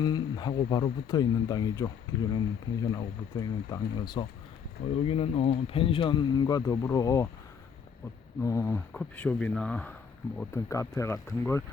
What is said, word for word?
하고 바로 붙어 있는 땅이죠. 기존에는 펜션하고 붙어 있는 땅이어서 어, 여기는 어, 펜션과 더불어 어, 어, 커피숍이나 뭐 어떤 카페 같은 걸